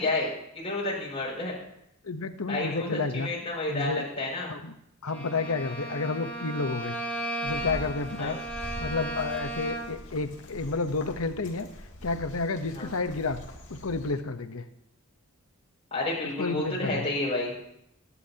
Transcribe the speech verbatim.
क्या है इधर उधर नहीं मारते हैं। इफेक्ट में भाई ऐसे वो खेला है सच्ची क्या, में इतना मजेदार जैसे लगता है ना। हम हम पता है क्या करते हैं, अगर हम लोग तीन लोग हो गए तो फिर क्या करते हैं पता हाँ है, मतलब अ, ऐसे ए- एक, एक मतलब दो तो खेलते ही हैं, क्या करते हैं अगर जिसके हाँ। साइड गिरा उसको रिप्लेस कर देंगे, अरे उसको बिल्कुल वो तो रिप्लेस कर रहता देंगे। ही है भाई।